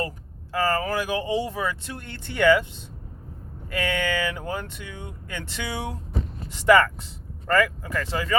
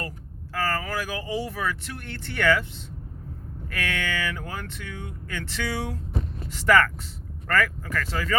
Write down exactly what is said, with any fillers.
Uh, I want to go over two E T Fs and one, two, and two stocks, right? Okay, so if you're